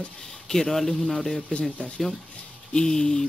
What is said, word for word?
Quiero darles una breve presentación y